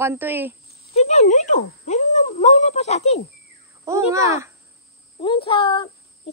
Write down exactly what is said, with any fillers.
Pantui. Tingnan nyo ito. Mauna pa sa atin. Oo nga. Noon sa